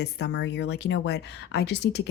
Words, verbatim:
this summer, you're like, you know what, I just need to get